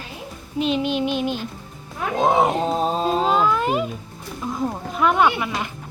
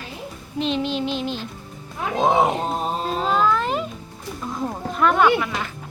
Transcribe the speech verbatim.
นี่นี่นี่นี่ว้าวโอ้โหถ้าหลับมันนะ